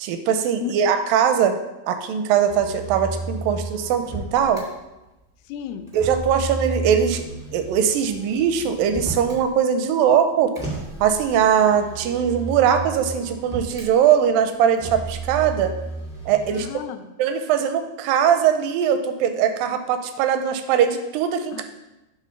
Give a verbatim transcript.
Tipo assim, e a casa, aqui em casa tá, tava tipo em construção, quintal. Sim. Eu já tô achando ele, eles, esses bichos, eles são uma coisa de louco. Assim, a, tinha uns buracos assim, tipo nos tijolos e nas paredes chapiscadas. É, eles estão ah. fazendo casa ali. Eu tô pegando é carrapato espalhado nas paredes, tudo aqui em casa.